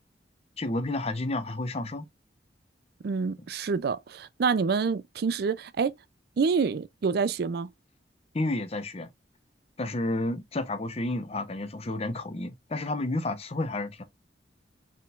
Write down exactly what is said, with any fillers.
这个文凭的含金量还会上升。嗯，是的。那你们平时，哎，英语有在学吗？英语也在学，但是在法国学英语的话，感觉总是有点口音，但是他们语法词汇还是挺